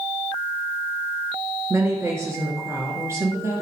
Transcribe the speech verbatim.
Many faces in the crowd were sympathetic.